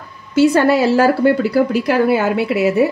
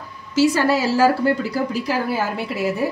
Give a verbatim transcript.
பீஸானா எல்லாருக்குமே பிடிக்கும், பிடிக்காதவங்க யாருமே கிடையாது.